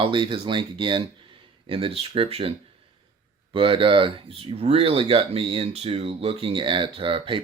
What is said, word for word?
I'll leave his link again in the description. But uh, he's really got me into looking at uh, paper